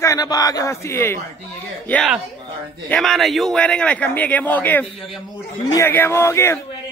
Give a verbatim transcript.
kind of bag you see. Yeah. Yeah, man, are you wearing like a mega more gift? Mega more gift.